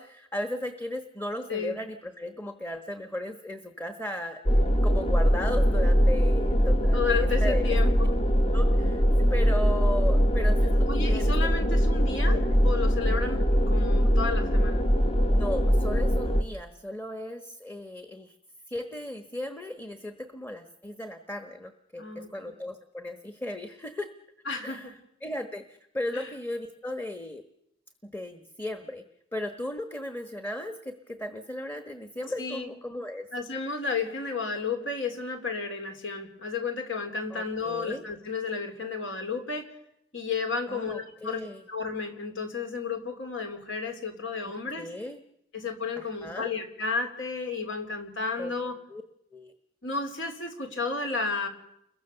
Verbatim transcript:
A veces hay quienes no lo celebran Sí. y prefieren como quedarse mejores en su casa, como guardados durante durante Durante ese este ese tiempo, tiempo. ¿no? Sí, pero pero sí es Oye, ¿y bien solamente es un día o lo celebran como toda la semana? No, solo es un día, solo es, eh, el siete de diciembre y decirte como a las seis de la tarde, ¿no? Que que Ah, es cuando okey. todo se pone así heavy. Fíjate, pero es lo que yo he visto de de diciembre. Pero tú lo que me mencionabas, que que también celebran en diciembre, ¿cómo Sí, cómo es? hacemos la Virgen de Guadalupe y es una peregrinación. Haz de cuenta que van cantando las Okey. canciones de la Virgen de Guadalupe y llevan como Ah, una antorcha okey. enorme. Entonces, es un grupo como de mujeres y otro de hombres, Okey. que se ponen como un Ajá. paliacate y van cantando. Okey. No sé si has escuchado de la